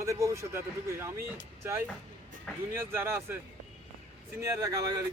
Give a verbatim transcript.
আমাদের ভবিষ্যৎ এতটুকুই। আমি চাই জুনিয়র যারা আছে সিনিয়ররা গালাগালি